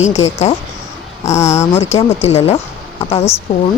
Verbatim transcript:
ഈ കേക്ക് മുറിക്കാൻ പറ്റില്ലല്ലോ, അപ്പോൾ അത് സ്പൂൺ